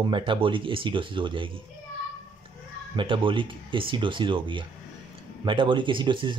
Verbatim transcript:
तो metabolic acidosis हो जाएगी। मेटाबॉलिक एसिडोसिस हो गया। Metabolic acidosis